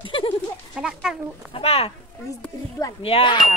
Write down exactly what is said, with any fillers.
Pendaftar Bu. Apa? Ridwan. Ya.